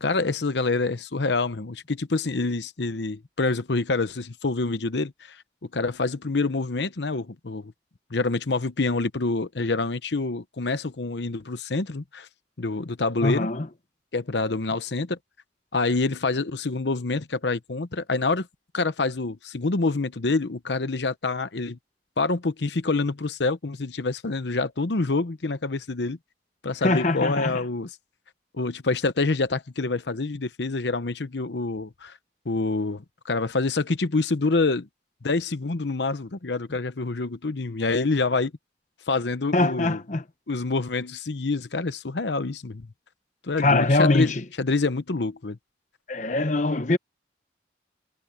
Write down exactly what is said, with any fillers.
Cara, essa galera é surreal, meu irmão. Porque, tipo assim, eles, ele, por exemplo, o Ricardo, se você for ver um vídeo dele, o cara faz o primeiro movimento, né? O, o- geralmente move o peão ali pro. é, geralmente o, começa com indo pro centro do, do tabuleiro, Aham. que é pra dominar o centro. Aí ele faz o segundo movimento, que é pra ir contra. Aí na hora que o cara faz o segundo movimento dele, o cara ele já tá. Ele para um pouquinho e fica olhando pro céu, como se ele estivesse fazendo já todo o jogo aqui na cabeça dele, pra saber qual é a, os, o, tipo, a estratégia de ataque que ele vai fazer, de defesa. Geralmente o que o, o, o cara vai fazer, só que tipo, isso dura dez segundos no máximo, tá ligado? O cara já fez o jogo todinho. E aí ele já vai fazendo o, os movimentos seguidos. Cara, é surreal isso, mesmo. Tu é Cara, doido. Xadrez, realmente. xadrez é muito louco, velho. É, não.